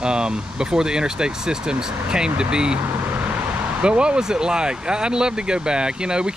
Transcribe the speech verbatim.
um, before the interstate systems came to be. But what was it like? I'd love to go back. You know, we